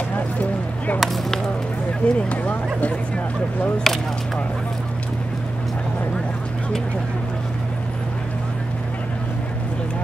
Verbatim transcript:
Not doing a killing blow. They're hitting a lot, but it's not, the blows are not hard. Not hard enough to kill them.